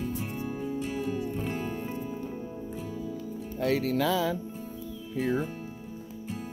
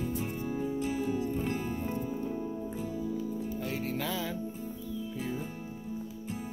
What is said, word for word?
eighty-nine here.